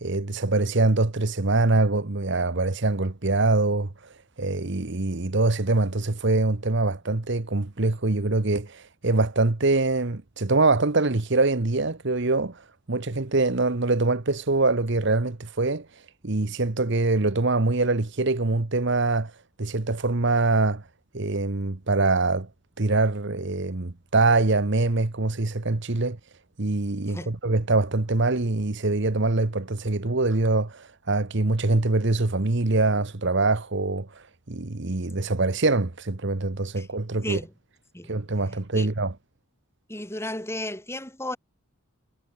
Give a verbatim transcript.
eh, desaparecían dos, tres semanas, go- aparecían golpeados eh, y, y- y todo ese tema. Entonces fue un tema bastante complejo y yo creo que es bastante, se toma bastante a la ligera hoy en día, creo yo. Mucha gente no, no le toma el peso a lo que realmente fue y siento que lo toma muy a la ligera y como un tema de cierta forma em, para tirar em, talla, memes, como se dice acá en Chile y, y encuentro que está bastante mal y, y se debería tomar la importancia que tuvo debido a que mucha gente perdió su familia, su trabajo y, y desaparecieron simplemente. Entonces encuentro que, Sí, que sí. es un tema bastante Y, delicado. y durante el tiempo